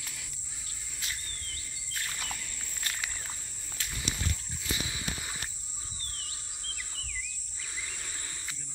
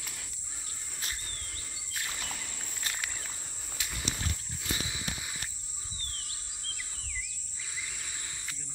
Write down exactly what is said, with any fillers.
(no speech)